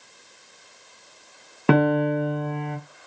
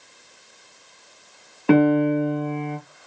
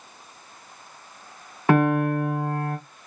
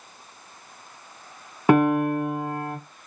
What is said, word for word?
(no speech)